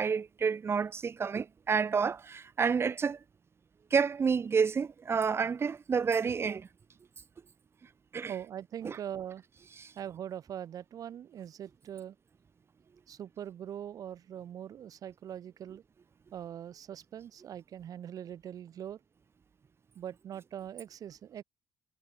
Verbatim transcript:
I did not see coming at all, and it's a kept me guessing uh, until the very end. Oh, I think uh, I've heard of uh, that one. Is it uh, super grow or uh, more psychological uh, suspense? I can handle a little gore, but not uh, excess.